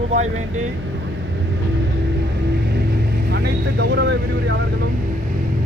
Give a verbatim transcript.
ரூபாய் வேண்டி அனைத்து கௌரவ விரிவுரையாளர்களும்